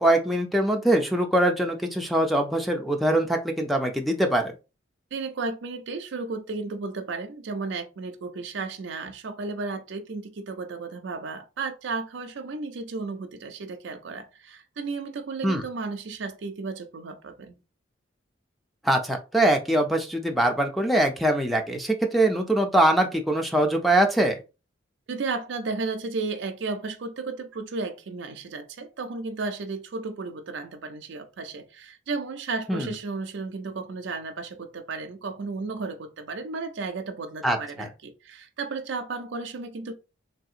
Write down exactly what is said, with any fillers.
কয়েক মিনিটের মধ্যে শুরু করার জন্য কিছু সহজ অভ্যাসের উদাহরণ থাকলে কিন্তু আমাকে দিতে পারেন। দিনে কয়েক মিনিটে শুরু করতে কিন্তু বলতে পারেন। যেমন এক মিনিট গভীর শ্বাস নেওয়া, সকালে বা রাত্রে তিন টি কৃতজ্ঞতার কথা ভাবা বা চা খাওয়ার সময় নিজের যে অনুভূতিটা সেটা খেয়াল করা। তো নিয়মিত করলে হুম। কিন্তু মানসিক স্বাস্থ্যে ইতিবাচক প্রভাব পাবেন। আচ্ছা, তো একই অভ্যাস যদি বারবার করলে একঘেয়েমি লাগে, সেক্ষেত্রে নতুনত্ব আনার কি কোনো সহজ উপায় আছে? যদি আপনার দেখা যাচ্ছে যে একই অভ্যাস করতে, করতে প্রচুর একঘেয়েমি এসে যাচ্ছে, তখন কিন্তু আসলে ছোট পরিবর্তন আনতে পারেন সেই অভ্যাসে। যেমন হুম। শ্বাস-প্রশ্বাসের অনুশীলন কিন্তু কখনো জানালার পাশে করতে পারেন, কখনো অন্য ঘরে করতে পারেন। মানে জায়গাটা বদলাতে পারেন আচ্ছা। আরকি। তারপরে চা পান করার সময় কিন্তু